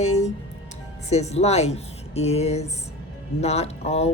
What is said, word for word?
It says life is not always